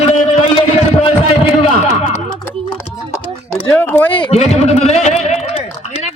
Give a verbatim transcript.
കൈയടിച്ച് പ്രോത്സാഹിപ്പിക്കുക. വിജയ് പോയി.